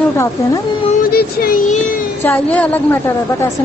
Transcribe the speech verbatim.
उठाते हैं ना। मुझे चाहिए चाहिए अलग मैटर है, बट ऐसे